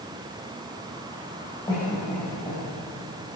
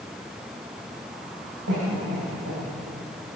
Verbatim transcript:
(no speech)